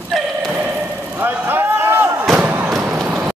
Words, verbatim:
はいはい